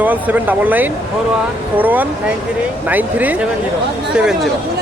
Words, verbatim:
one seven double nine four one four one nine three nine three seven zero seven zero